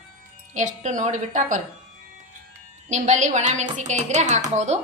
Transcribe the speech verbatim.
ಎಷ್ಟು ನೋಡಿಬಿಟ್ಟು ಹಾಕೋರಿ. ನಿಂಬಲ್ಲಿ ಒಣ ಮೆಣಸಿಕಾಯಿ ಇದ್ದರೆ ಹಾಕ್ಬೋದು.